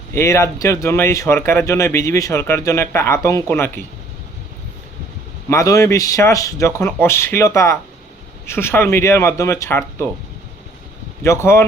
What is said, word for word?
এই রাজ্যের জন্য, এই সরকারের জন্য, বিজেপি সরকারের জন্য একটা আতঙ্ক নাকি? মাধবী বিশ্বাস যখন অশ্লীলতা সোশ্যাল মিডিয়ার মাধ্যমে ছাড়তো, যখন